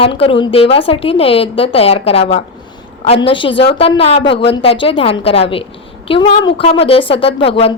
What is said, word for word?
ध्यान करून देवासाठी नैवेद्य तयार करावा. अन्न शिजवताना भगवंताचे ध्यान करावे किंवा मुखामध्ये सतत भगवंत